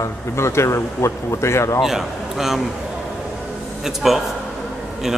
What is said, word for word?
The military, what what they have to offer. Yeah, um, it's both.